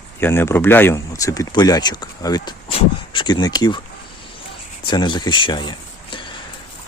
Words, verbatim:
я не обробляю, це від болячок, а від шкідників це не захищає.